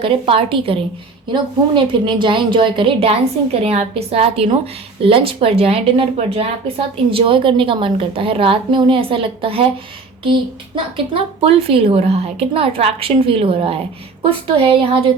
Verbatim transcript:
करें, पार्टी करें, you know घूमने फिरने जाएं, एंजॉय करें, डांसिंग करें आपके साथ, यू नो लंच पर जाएं, डिनर पर जाएं, आपके साथ एंजॉय करने का मन करता है। रात में उन्हें ऐसा लगता है कि कितना कितना पुल फील हो रहा है, कितना अट्रैक्शन फील हो रहा है, कुछ तो है यहाँ जो